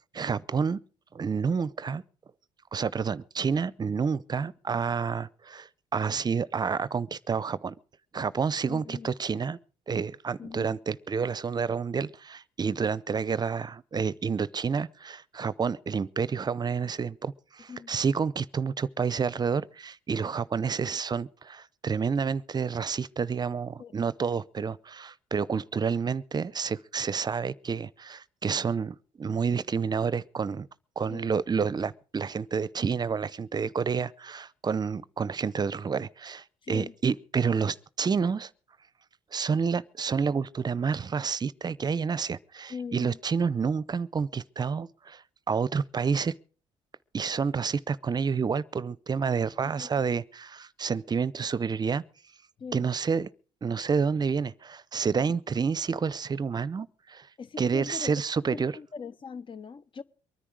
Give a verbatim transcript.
Japón nunca, o sea, perdón, China nunca ha, ha, sido, ha, ha conquistado Japón. Japón sí conquistó China eh, an- durante el periodo de la Segunda Guerra Mundial y durante la guerra eh, Indochina. Japón, el imperio japonés en ese tiempo, sí conquistó muchos países alrededor y los japoneses son tremendamente racistas, digamos, no todos, pero, pero culturalmente se, se sabe que, que son muy discriminadores con, con lo- lo- la, la gente de China, con la gente de Corea, con, con gente de otros lugares. Eh, y, pero los chinos son la, son la cultura más racista que hay en Asia. Y Mm. los chinos nunca han conquistado a otros países y son racistas con ellos igual por un tema de raza, de sentimiento de superioridad, que Mm. no sé, no sé de dónde viene. ¿Será intrínseco al ser humano Ese querer punto ser es súper superior? interesante, ¿no? Yo